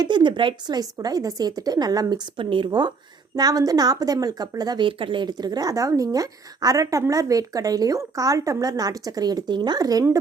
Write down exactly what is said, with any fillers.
இந்த bright slice கூட இதை சேர்த்துட்டு நல்லா மிக்ஸ் பண்ணிடுவோம். நான் வந்து நாற்பது எம்எல் கப்பில் தான் வேர்க்கடலை எடுத்துருக்கிறேன். அதாவது நீங்கள் அரை டம்ளர் வேர்க்கடலையும் கால் டம்ளர் நாட்டு சர்க்கரை எடுத்திங்கன்னா ரெண்டு